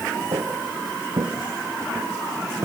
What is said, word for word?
(no speech)